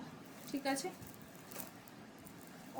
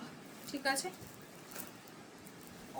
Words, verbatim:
ঠিক আছে।